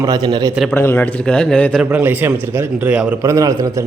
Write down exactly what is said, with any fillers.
ராமராஜன் நிறைய திரைப்படங்கள் நடிச்சிருக்காரு, நிறைய திரைப்படங்களை இசையமைச்சிருக்காரு. இன்று அவர் பிறந்தநாள் தினத்தை